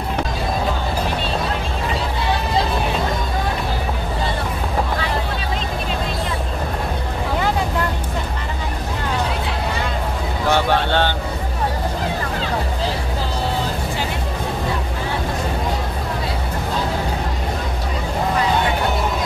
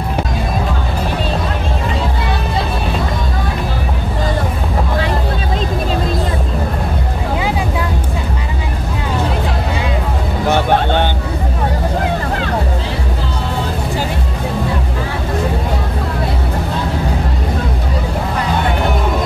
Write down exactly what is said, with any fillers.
Baba lang.